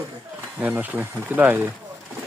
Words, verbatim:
Не знайшли. Кидай її.